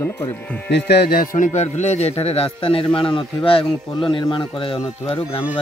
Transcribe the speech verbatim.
निश्चय जहाँ शुणी पारे रास्ता निर्माण नथिबा एवं पोल निर्माण करा ग्रामवासी